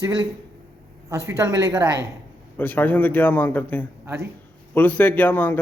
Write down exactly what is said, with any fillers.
Civil hospital में लेकर आए हैं। प्रशासन से क्या मांग करते हैं? हाँ जी, पुलिस से क्या मांग